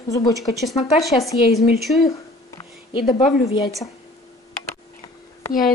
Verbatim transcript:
зубочка чеснока. Сейчас я измельчу их и добавлю в яйца. Я